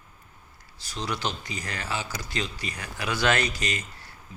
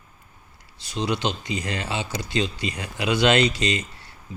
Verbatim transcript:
सूरत होती है, आकृति होती है। रज़ाई के